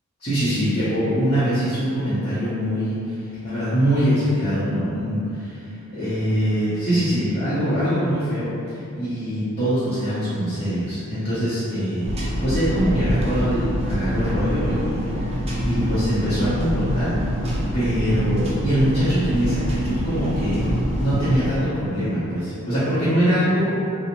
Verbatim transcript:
Sí, sí, sí, llegó una vez hizo un comentario muy, la verdad, muy exagerado, ¿no? Mm, eh, sí, sí, sí, algo algo muy feo, y todos nos quedamos como serios. Entonces, eh, pues él como que agarró el agarró el rollo y y pues empezó a confrontar, pero el muchacho tenía esa actitud como que no tenía tanto problema, pues. O sea, porque no era algo